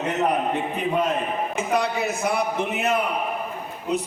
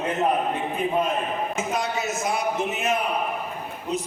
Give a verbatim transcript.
विक्की भाई पिता के साथ दुनिया